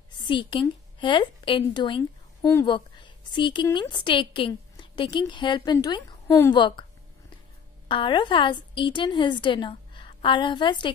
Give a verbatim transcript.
seeking help in doing homework. Seeking means taking. Taking help in doing homework. Arav has eaten his dinner. Arav has taken